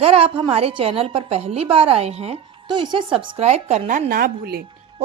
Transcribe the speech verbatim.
अगर आप हमारे चैनल पर पहली बार आए हैं तो इसे सब्सक्राइब करना ना भूलें